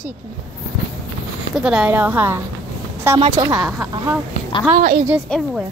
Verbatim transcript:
Look at that, all high. So much high. How, how is just everywhere.